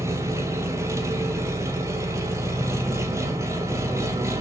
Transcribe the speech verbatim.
(no speech)